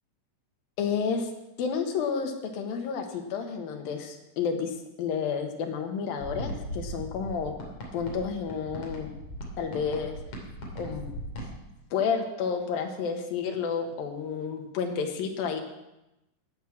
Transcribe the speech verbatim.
Es, tienen sus pequeños lugarcitos en donde s- les, dis- les llamamos miradores, que son como puntos en un, tal vez, un puerto, por así decirlo, o un puentecito ahí